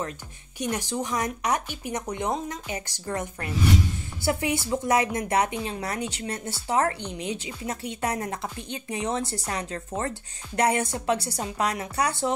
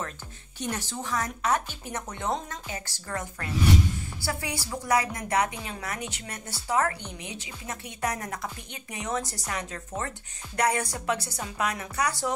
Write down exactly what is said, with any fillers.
kinasuhan at ipinakulong ng ex-girlfriend. Sa Facebook Live ng dating niyang management na Star Image, ipinakita na nakapiit ngayon si Sandra Ford dahil sa pagsasampa ng kaso